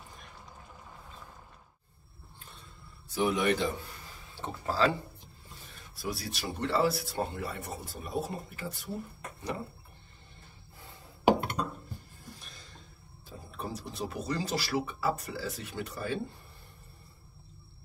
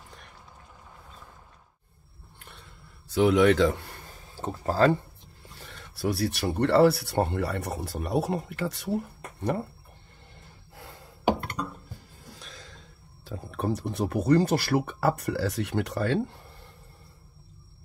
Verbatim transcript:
So Leute, guckt mal an. So sieht es schon gut aus. Jetzt machen wir einfach unseren Lauch noch mit dazu. Na? Dann kommt unser berühmter Schluck Apfelessig mit rein.